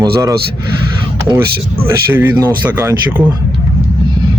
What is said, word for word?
Зараз ось ще видно у стаканчику.